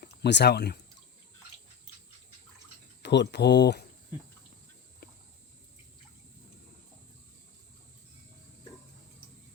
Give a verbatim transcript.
มื้อเช้านี่โพดโพ